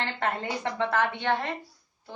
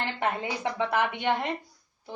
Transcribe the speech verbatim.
मैंने पहले ही सब बता दिया है। तो